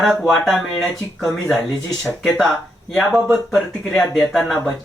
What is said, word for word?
वाटा मिळण्याची कमी झाल्याची शक्यता याबाबत प्रतिक्रिया देताना